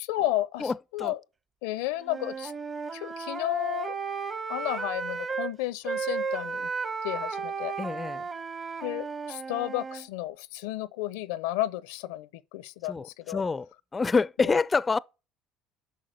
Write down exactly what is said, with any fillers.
そう、あおそこのっと。ええ、なんか、つきょ昨日、アナハイムのコンベンションセンターに行って初めて。ええええ。で、スターバックスの普通のコーヒーがななドルしたのにびっくりしてたんでそう、すけど。そう。なんか、ええ！とか。